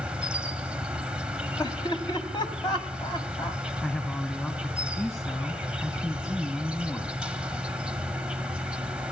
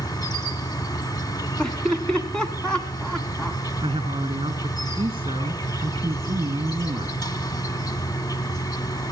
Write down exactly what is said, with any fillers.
I have already offered to do so. I can't do no more.